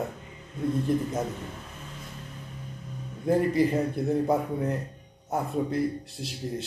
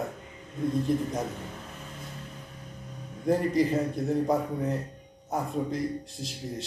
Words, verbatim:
διοικητικά δηλαδή. Δεν υπήρχαν και δεν υπάρχουν άνθρωποι στις υπηρεσίες.